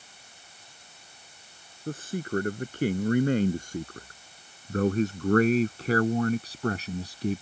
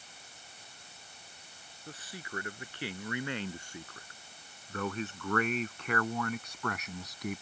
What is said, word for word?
The secret of the king remained a secret, though his grave, careworn expression escaped